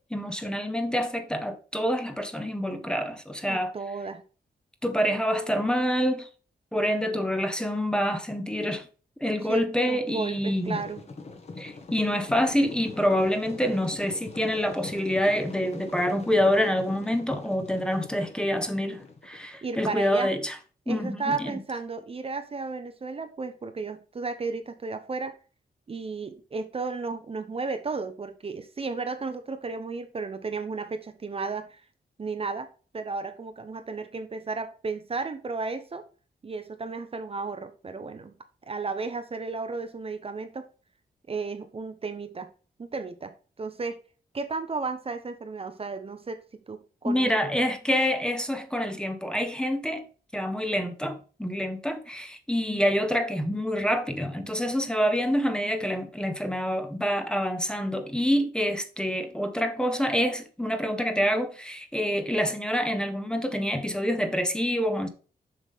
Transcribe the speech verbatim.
Emocionalmente afecta a todas las personas involucradas. O A sea, todas. tu pareja va a estar mal, por ende tu relación va a sentir el Sí, golpe los golpes, y, claro. y no es fácil y probablemente no sé si tienen la posibilidad de, de- de pagar un cuidador en algún momento o tendrán ustedes que asumir Ir el para cuidado de allá. ella. Eso Ujú, estaba bien. pensando, ir hacia Venezuela, pues porque yo, tú sabes que ahorita estoy afuera y esto nos, nos mueve todo, porque sí, es verdad que nosotros queríamos ir, pero no teníamos una fecha estimada ni nada, pero ahora como que vamos a tener que empezar a pensar en pro a eso y eso también es hacer un ahorro, pero bueno, a la vez hacer el ahorro de sus medicamentos es un temita, un temita. Entonces, ¿qué tanto avanza esa enfermedad? O sea, no sé si tú conoces. Mira, es que eso es con el tiempo. Hay gente que va muy lenta, muy lenta, y hay otra que es muy rápido. Entonces eso se va viendo es a medida que la, la enfermedad va avanzando. Y este, otra cosa es, una pregunta que te hago, eh, ¿la señora en algún momento tenía episodios depresivos?